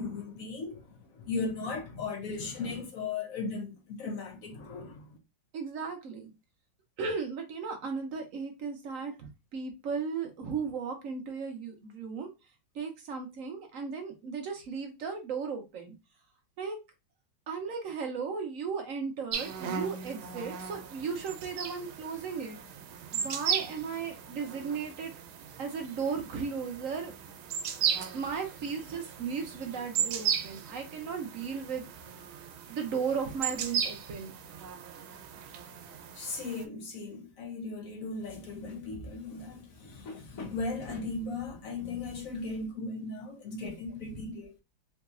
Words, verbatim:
human being. You're not auditioning for a dram- dramatic role. Exactly. But you know, another ache is that people who walk into your u- room take something and then they just leave the door open. Like, I'm like, hello, you entered, you exit, so you should be the one closing it. Why am I designated as a door closer? My peace just leaves with that door open. I cannot deal with the door of my room open. Same, same. I really don't like it when people do that. Well, Adiba, I think I should get going now. It's getting pretty late.